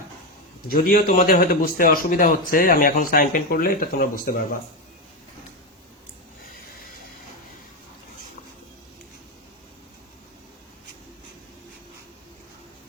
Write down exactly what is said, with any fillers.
যদিও তোমাদের হয়তো বুঝতে অসুবিধা হচ্ছে, আমি এখন সাইন পেন করলে এটা তোমরা বুঝতে পারবা।